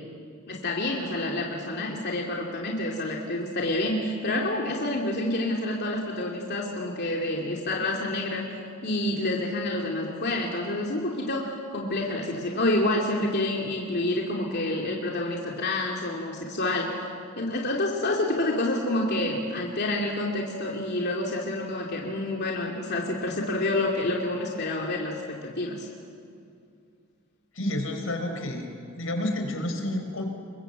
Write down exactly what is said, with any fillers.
Está bien, o sea, la la persona estaría correctamente, o sea, la actriz estaría bien, pero ahora como que eso de la inclusión quieren hacer a todas las protagonistas como que de esta raza negra y les dejan a los demás afuera, entonces es un poquito compleja la situación. O igual siempre quieren incluir como que el el protagonista trans o homosexual. En ento entonces, todo ese tipo de cosas como que alteran el contexto y luego se hace uno como que, mm, bueno, o sea, se per se perdió lo que lo que uno esperaba ver, las expectativas. Sí, eso es algo que, digamos que yo no estoy en